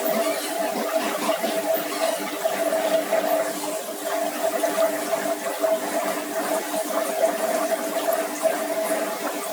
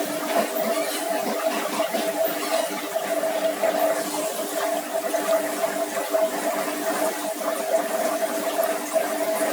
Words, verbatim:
(no speech)